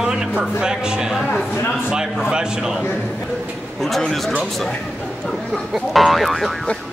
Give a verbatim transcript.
Perfection by a professional. Who tuned his drum set?